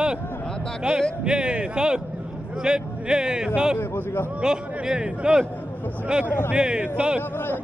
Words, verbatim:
Comienzo. Comienzo. Comienzo. Comienzo.